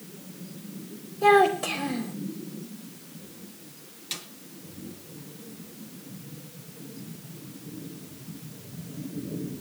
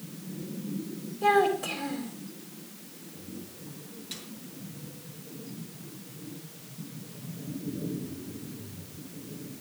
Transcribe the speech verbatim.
Daughter.